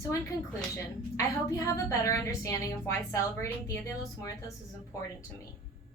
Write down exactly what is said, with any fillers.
So in conclusion, I hope you have a better understanding of why celebrating Dia de los Muertos is important to me.